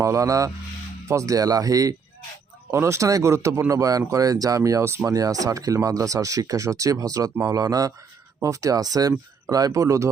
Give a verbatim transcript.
মাওলানা ফজলে এলাহি। অনুষ্ঠানে গুরুত্বপূর্ণ বয়ান করেন জামিয়া উসমানিয়া সাটখিল মাদ্রাসার শিক্ষা সচিব হযরত মাওলানা মুফতি আসেম রায়পুর।